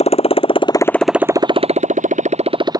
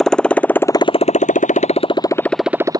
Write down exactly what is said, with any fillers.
(no speech)